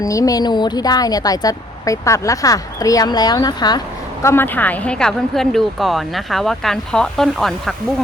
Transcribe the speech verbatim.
วันนี้เมนูที่ได้เนี่ยต่ายจะไปตัดแล้วค่ะเตรียมแล้วนะคะก็มาถ่ายให้กับเพื่อนๆดูก่อนนะคะว่าการเพาะต้นอ่อนผักบุ้ง